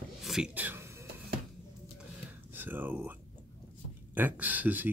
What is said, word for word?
feet. So x is equal